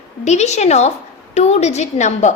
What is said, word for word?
Division of two digit number.